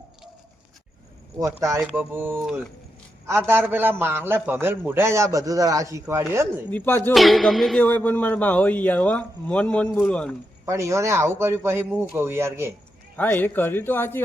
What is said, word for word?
ઓ તારી બબુલ આ તાર પેલા માહલે ભમેલ મુઢા જ આ બધું તાર આ શીખવાડ્યું એમ ને દીપા જો એ ગમે તે હોય પણ મારે માં હોય યાર હો મોન મોન બોલવાનું પણ ઈયોને આવું કર્યું પછી હું કહું યાર કે હા એ કર્યું તો સાચી